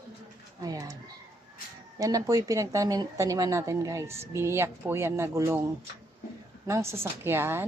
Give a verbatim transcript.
Ayan. Yan na po yung pinagtaniman natin guys. Biniyak po yan na gulong ng sasakyan.